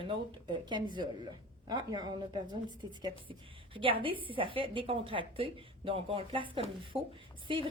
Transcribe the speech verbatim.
un autre euh, camisole. Ah, on a perdu une petite étiquette ici. Regardez si ça fait décontracté. Donc, on le place comme il faut. C'est